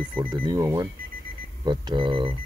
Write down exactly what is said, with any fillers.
for the newer one, but uh,